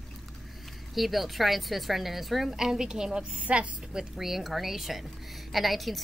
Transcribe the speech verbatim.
He built shrines to his friend in his room and became obsessed with reincarnation. In nineteen